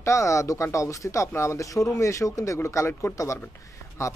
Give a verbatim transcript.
দোকানটা অবস্থিত। আপনারা আমাদের শোরুমে এসেও কিন্তু এগুলো কালেক্ট করতে পারবেন।